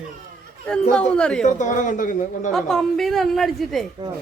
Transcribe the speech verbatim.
എന്താവും അറിയോ ആ പമ്പിന്ന് എണ്ണ അടിച്ചിട്ടേ